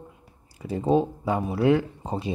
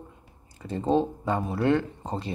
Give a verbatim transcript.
그리고 나무를 거기에